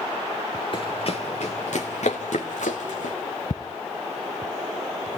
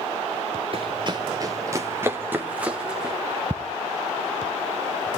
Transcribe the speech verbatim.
(no speech)